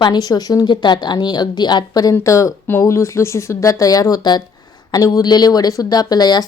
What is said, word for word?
पाणी शोषून घेतात आणि अगदी आतपर्यंत मऊ लुसलुशीसुद्धा तयार होतात आणि उरलेले वडेसुद्धा आपल्याला या